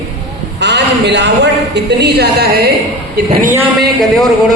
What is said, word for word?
आज मिलावट इतनी ज्यादा है कि धनिया में गधे और घोड़े